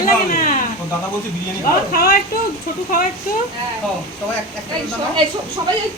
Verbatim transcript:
তো দাদা বলছে বিরিয়ানি খাও, খাও একটু, ছোট খাও একটু। হ্যাঁ সবাই একটা সবাই